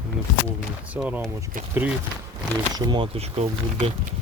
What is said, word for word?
не повні. Ця рамочка три, якщо маточка буде